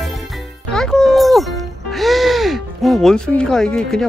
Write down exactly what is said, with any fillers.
아이고. 와, 원숭이가 이게 그냥